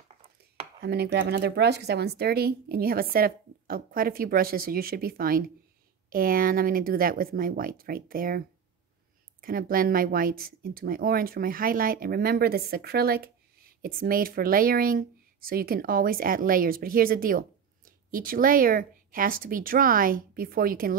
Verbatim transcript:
I'm going to grab another brush because that one's dirty. And you have a set of, of quite a few brushes, so you should be fine. And I'm going to do that with my white right there. Kind of blend my white into my orange for my highlight. And remember, this is acrylic. It's made for layering, so you can always add layers. But here's the deal. Each layer has to be dry before you can